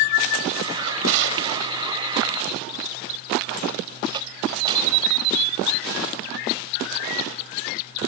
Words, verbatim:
(no speech)